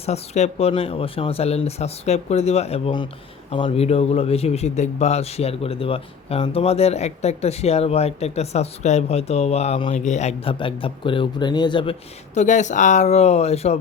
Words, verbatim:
Subscribe করে নাই অবশ্যই আমার চ্যানেলটি সাবস্ক্রাইব করে দিবা এবং আমার ভিডিওগুলো বেশি বেশি দেখবা আর শেয়ার করে দেবা, কারণ তোমাদের একটা একটা শেয়ার বা একটা একটা সাবস্ক্রাইব হয়তো বা আমাকে এক ধাপ এক ধাপ করে উপরে নিয়ে যাবে। তো গাইস আর এসব